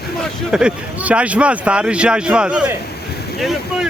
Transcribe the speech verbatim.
Şaşmaz, tarih şaşmaz. Gelin buyurun.